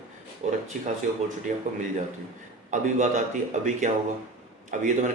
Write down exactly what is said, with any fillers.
और अच्छी खासी अपॉर्चुनिटी आपको मिल जाती है। अभी बात आती है अभी क्या होगा। अब ये तो मैंने